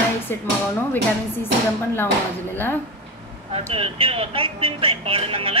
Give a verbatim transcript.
एक सेट मगाउनु vitamin C serum पनि लाउनु हजुरले ल हजुर त्यो साइड चाहिँ पर्दैन मलाई